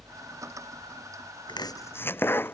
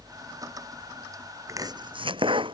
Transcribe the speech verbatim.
(no speech)